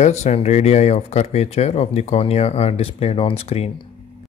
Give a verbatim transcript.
and radii of curvature of the cornea are displayed on screen.